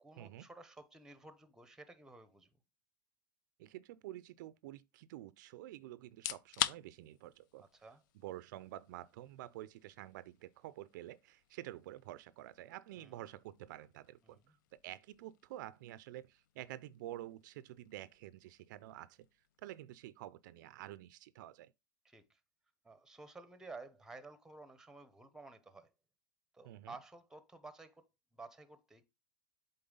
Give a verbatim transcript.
কোন হুম, হুম। উৎসটা সবচেয়ে নির্ভরযোগ্য সেটা কিভাবে বুঝবো? এক্ষেত্রে পরিচিত ও পরীক্ষিত উৎস এগুলো কিন্তু সবসময় বেশি নির্ভরযোগ্য। আচ্ছা, বড় সংবাদ মাধ্যম বা পরিচিত সাংবাদিকদের খবর পেলে সেটার উপরে ভরসা করা যায়, আপনি হুম, ভরসা করতে পারেন তাদের উপর। হুম, তো একই তথ্য আপনি আসলে একাধিক বড় উৎসে যদি দেখেন যে সেখানেও আছে, তাহলে কিন্তু সেই খবরটা নিয়ে আরো নিশ্চিত হওয়া যায়। ঠিক। আ সোশ্যাল মিডিয়ায় ভাইরাল খবর অনেক সময় ভুল প্রমাণিত হয়। তো হুম হুম আসল তথ্য বাছাই কর বাছাই করতে